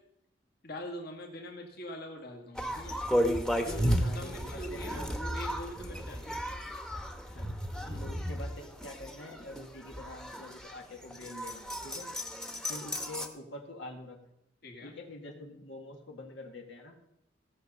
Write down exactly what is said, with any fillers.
डाल दूंगा मैं, बिना मिर्ची वाला वो डाल दूंगा। कोडिंग बाइक उसके बाद क्या करना है, रोटी की तरह आटे को बेल लेना, ठीक है। फिर उसके ऊपर तो आलू रखना, ठीक है। फिर जैसे मोमोज को बंद कर देते हैं ना,